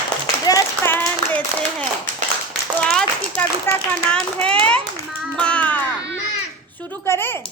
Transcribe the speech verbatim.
Dress पहन लेते हैं। तो आज की कविता का नाम है माँ। शुरू करें।